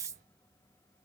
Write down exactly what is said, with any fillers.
(no speech)